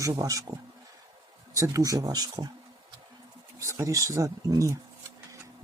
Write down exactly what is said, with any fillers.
Дуже важко. Це дуже важко. Скоріше за... Ні.